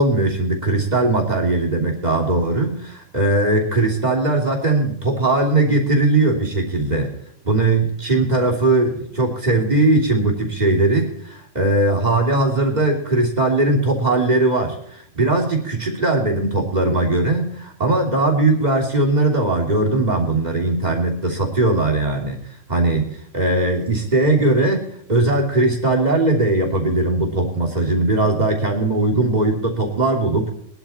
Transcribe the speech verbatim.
olmuyor şimdi. Kristal materyali demek daha doğru. Ee, kristaller zaten top haline getiriliyor bir şekilde. Bunu Çin tarafı çok sevdiği için bu tip şeyleri e, hali hazırda kristallerin top halleri var. Birazcık küçükler benim toplarıma göre ama daha büyük versiyonları da var. Gördüm ben bunları internette satıyorlar yani. Hani e, isteğe göre özel kristallerle de yapabilirim bu top masajını. Biraz daha kendime uygun boyutta toplar bulup